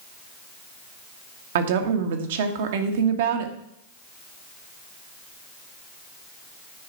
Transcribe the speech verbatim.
I don't remember the check or anything about it.